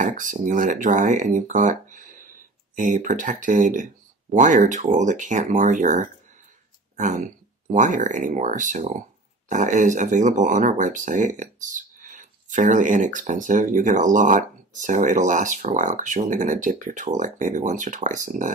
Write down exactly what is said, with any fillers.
X and you let it dry, and you've got a protected wire tool that can't mar your um, wire anymore. So that is available on our website. It's fairly inexpensive. You get a lot, so it'll last for a while because you're only going to dip your tool like maybe once or twice in the